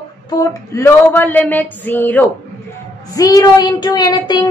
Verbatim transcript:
put lower limit zero. zero into anything